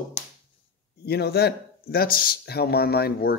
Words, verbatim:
you know, that that's how my mind works.